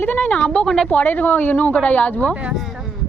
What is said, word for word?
তো নাই নামবো কোনটায় পরের ইউনো কোটায় আসবো